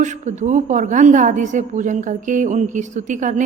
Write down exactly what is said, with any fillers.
पुष्प, धूप और गंध आदि से पूजन करके उनकी स्तुति करने